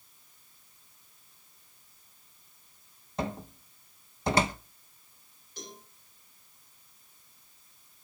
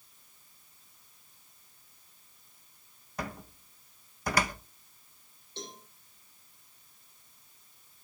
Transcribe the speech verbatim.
(no speech)